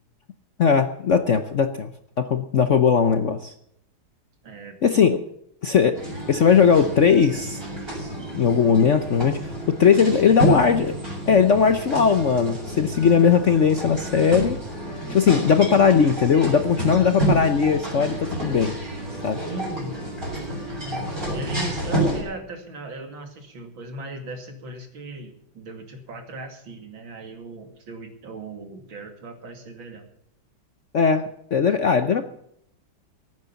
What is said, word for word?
É, dá tempo, dá tempo. Dá pra, dá pra bolar um negócio. É, E assim, você você vai jogar o três em algum momento, provavelmente. O três ele, ele dá um ar de, é, ele dá um ar de final, mano. Se eles seguirem a mesma tendência na série. Tipo assim, dá pra parar ali, entendeu? Dá pra continuar, mas dá pra parar ali a história e tá tudo bem, sabe? ele iniciou e até o final, eu não assisti coisa, mas deve ser por isso que The Witcher quatro é a Ciri, né? Aí o, The Wit- o Geralt vai aparecer velhão. É, é, deve, ah, ele deve